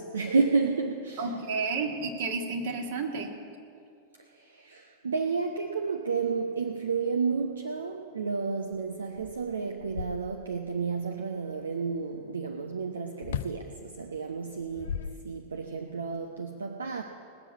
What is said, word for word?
Ok, ¿y qué viste interesante? Veía que como que influye mucho los mensajes sobre cuidado que tenías alrededor en, digamos, mientras crecías. O sea, digamos, si, si por ejemplo tus papás